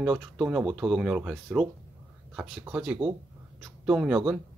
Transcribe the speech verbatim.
축동력, 모토동력으로 갈수록 값이 커지고, 축동력은